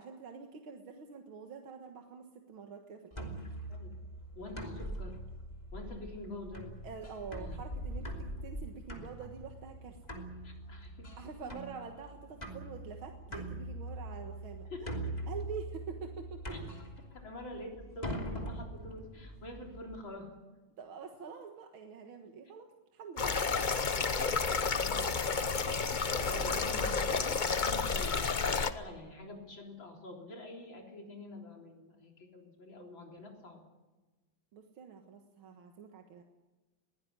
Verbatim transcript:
عشان تتعلمي الكيكه بالذات لازم تبوظيها ثلاث اربع خمس ست مرات كده في الكيكه. وانت السكر وانت البيكنج باودر. اه حركه ان انت تنسي البيكنج باودر دي لوحدها كارثه. عارفه مره عملتها حطيتها في الفرن واتلفت لقيت البيكنج باودر على الرخامه قلبي. انا مره لقيت الصبح ما حطيتوش وهي في الفرن خلاص. طب بس خلاص بقى يعني هنعمل ايه؟ خلاص الحمد لله. يعني حاجه بتشدد اعصاب غير اي اكل تاني انا بعمله. هي الكيكه بالنسبه لي او المعجنات صعبه. بصي انا خلاص هعزمك عجينات.